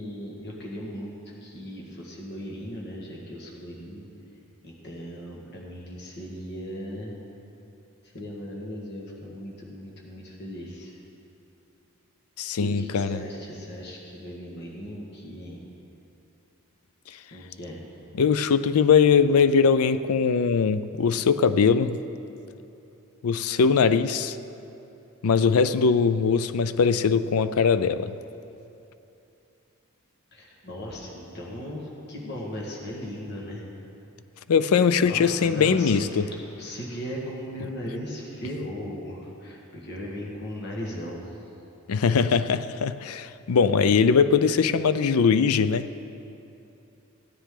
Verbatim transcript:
E eu queria muito que fosse loirinho, né, já que eu sou loirinho. Então, pra mim seria seria maravilhoso, eu ia ficar muito, muito, muito feliz. E o Sim, que que você cara. acha? Você acha que vai vir loirinho? Que como que é? Eu chuto que vai, vai vir alguém com o seu cabelo, o seu nariz, mas o resto do rosto mais parecido com a cara dela. Nossa, então que bom, vai ser lindo, né? Foi, foi um chute Nossa, assim bem não, se, misto. se vier com o meu nariz, ferrou. Porque vai vir com um narizão. Bom, aí ele vai poder ser chamado de Luigi, né?